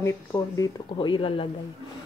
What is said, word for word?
Gamit ko dito ko ilalagay.